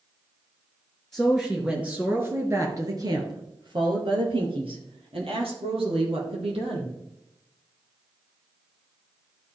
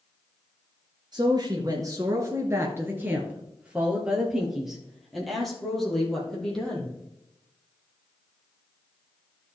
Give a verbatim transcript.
So she went sorrowfully back to the camp, followed by the Pinkies, and asked Rosalie what could be done.